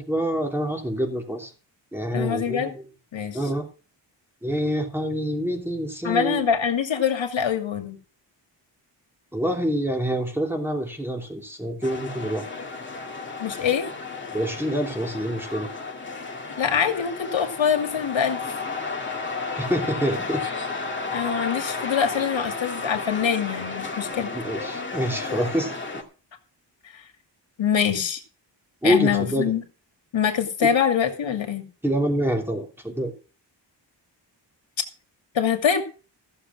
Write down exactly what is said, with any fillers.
اه تامر حسني بجد مش مصر تامر حسني يعني. بجد ماشي. اه يا حبيبي عامة تنساني. انا ب... انا نفسي احضر حفلة قوي برضه. والله يعني هي مشكلتها إنها بعشرين ألف بس كده ممكن نروح. مش ايه؟ بعشرين ألف بس دي المشكلة. لا عادي ممكن تقف فاضي مثلا بألف. انا ما عنديش فضول اسلم مع استاذ على الفنان يعني مش مشكلة. ماشي ماشي خلاص. ماشي. قولي احنا اتفضلي. المفروض المركز السابع دلوقتي ولا ايه؟ كده أمل ماهر طبعا اتفضلي. طب انا طيب